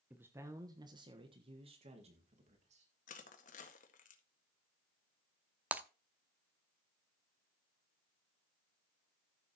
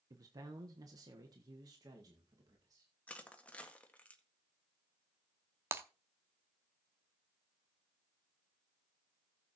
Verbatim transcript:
It was found necessary to use stratagem for the purpose.